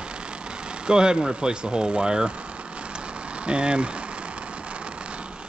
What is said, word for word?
go ahead and replace the whole wire. And